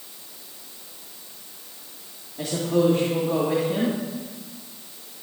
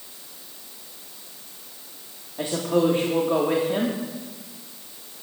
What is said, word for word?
I suppose you will go with him?